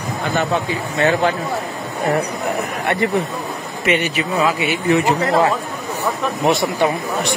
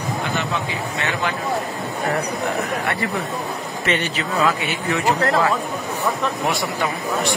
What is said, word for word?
अल्लाह पाक की महिरबानी। अॼु बि पहिरें जुमे वहाँ के ॿियो जुमो आहे। मौसम तमामु